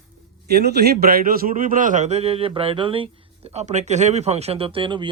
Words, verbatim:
ਇਹਨੂੰ ਤੁਸੀਂ bridal suit ਵੀ ਬਣਾ ਸਕਦੇ ਜੇ ਜੇ ਬ੍ਰਾਈਡਲ ਨਹੀਂ ਤੇ ਆਪਣੇ ਕਿਸੇ ਵੀ ਫੰਕਸ਼ਨ ਦੇ ਉੱਤੇ ਇਹਨੂੰ